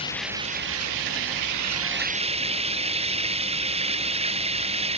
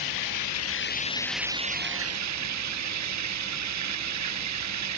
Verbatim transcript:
(no speech)